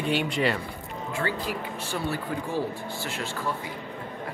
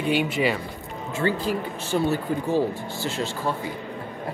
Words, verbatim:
Game jammed. Drinking some liquid gold, such as coffee.